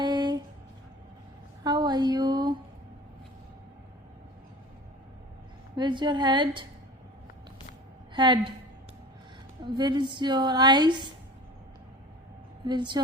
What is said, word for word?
Hi, how are you? Where's your head? Head. Where is your eyes? Where is your